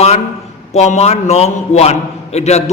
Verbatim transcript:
one comma নং one এটা